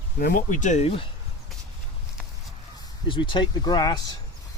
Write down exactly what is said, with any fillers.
And then what we do is we take the grass